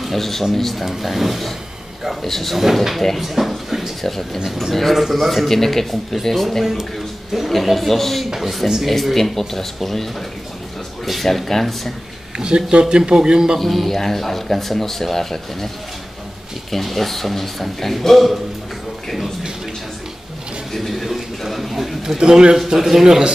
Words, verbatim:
Esos son instantáneos, esos son de T. Se retiene con este. Se tiene que cumplir este, que los dos estén, es tiempo transcurrido, que se alcancen. Sí, todo tiempo guión bajo. Y al alcanzando se va a retener. Y que esos son instantáneos. Trate doble, trate doble